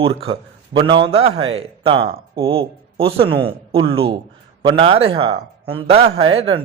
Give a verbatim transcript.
ਮੂਰਖ ਬਣਾਉਂਦਾ ਹੈ ਤਾਂ ਉਹ ਉਸ ਨੂੰ ਉੱਲੂ ਬਣਾ ਰਿਹਾ ਹੁੰਦਾ ਹੈ।